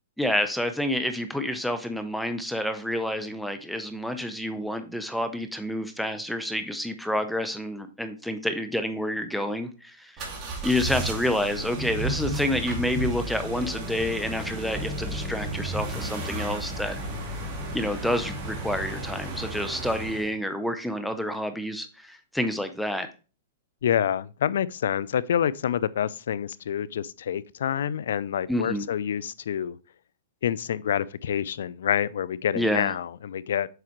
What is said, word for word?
Yeah, so I think if you put yourself in the mindset of realizing like as much as you want this hobby to move faster so you can see progress and and think that you're getting where you're going, you just have to realize, okay, this is a thing that you maybe look at once a day, and after that you have to distract yourself with something else that, you know, does require your time, such as studying or working on other hobbies, things like that. Yeah, that makes sense. I feel like some of the best things too just take time, and like we're Mhm. so used to instant gratification, right? Where we get it Yeah. now and we get